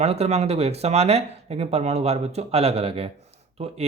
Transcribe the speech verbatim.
परमाणु क्रमांक देखो एक समान है लेकिन परमाणु भार बच्चों अलग अलग है। तो